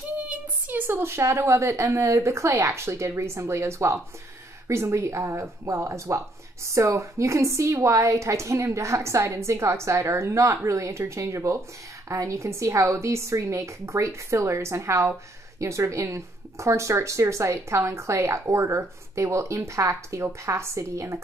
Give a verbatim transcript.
teensy little shadow of it, and the, the clay actually did reasonably as well. reasonably uh, well as well. So you can see why titanium dioxide and zinc oxide are not really interchangeable, and you can see how these three make great fillers, and how, you know, sort of in cornstarch, cerussite, kaolin clay order, they will impact the opacity and the